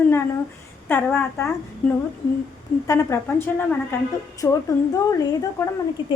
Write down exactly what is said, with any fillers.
ఉన్నాను. తర్వాత నువ్వు తన ప్రపంచంలో మనకంటూ చోటు ఉందో లేదో కూడా మనకి